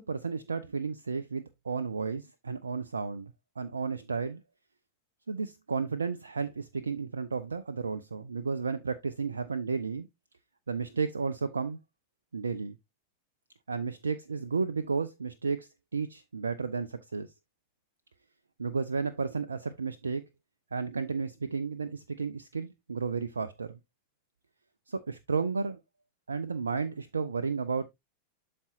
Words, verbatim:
Person start feeling safe with own voice and own sound and own style. So this confidence help speaking in front of the other also, because when practicing happen daily, the mistakes also come daily. And mistakes is good because mistakes teach better than success. Because when a person accept mistake and continue speaking, then speaking skill grow very faster. So stronger, and the mind stop worrying about